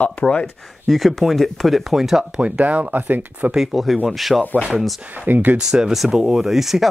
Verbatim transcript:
upright. You could point it, put it point up, point down. I think for people who want sharp weapons in good serviceable order, you see how